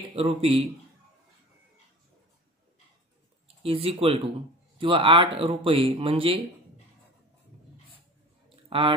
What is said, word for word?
RuPay is equal to किंवा आठ रुपये म्हणजे आठ